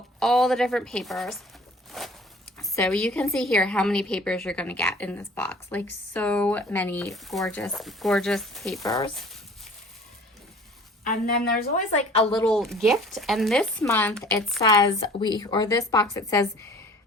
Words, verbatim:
all the different papers. So you can see here how many papers you're going to get in this box. Like so many gorgeous, gorgeous papers. And then there's always like a little gift. And this month it says, we, or this box, it says,